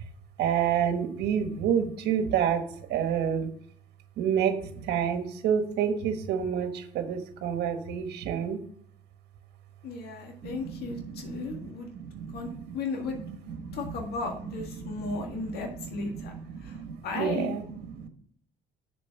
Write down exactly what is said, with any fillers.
and we will do that uh, next time. So thank you so much for this conversation. Yeah, thank you too. Would con- we would talk about this more in depth later. Bye. Yeah.